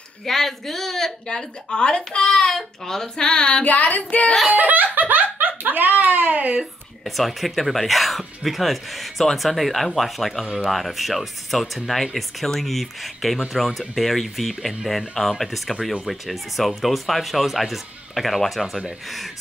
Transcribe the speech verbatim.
God is good. God is good all the time. All the time. God is good. Yes. So I kicked everybody out because, so on Sundays, I watch like a lot of shows. So tonight is Killing Eve, Game of Thrones, Barry, Veep, and then um, A Discovery of Witches. So those five shows, I just, I gotta watch it on Sunday.